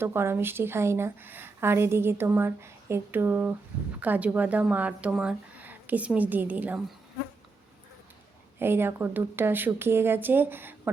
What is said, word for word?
তো কড়া মিষ্টি খাই না। আর এদিকে তোমার একটু কাজু বাদাম আর তোমার কিশমিশ দিয়ে দিলাম। এই দেখো দুধটা শুকিয়ে গেছে।